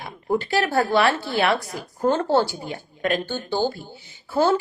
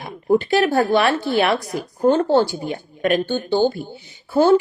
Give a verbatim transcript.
उठकर भगवान की आंख से खून पोंछ दिया, परंतु तो भी खून